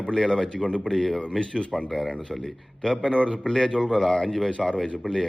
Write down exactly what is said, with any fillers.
பிள்ளைகளை வச்சுக்கொண்டு இப்படி மிஸ்யூஸ் பண்ணுறாருன்னு சொல்லி தேப்பன ஒரு பிள்ளைய சொல்கிறதா அஞ்சு வயசு ஆறு வயசு பிள்ளைய